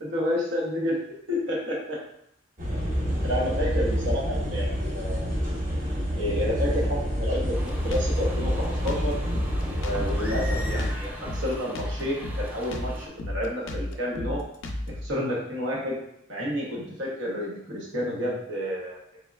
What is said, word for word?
انت ماشي قد كده. لا انا فاكر بصراحه إن يعني إيه، انا فاكر حتى لغايه كلاسيكو ألفين وخمستاشر. وللاسف يعني احنا خسرنا الماتشين. كان اول ماتش كنا لعبنا في الكامب نو خسرنا اتنين واحد، مع اني كنت فاكر ان كريستيانو جاب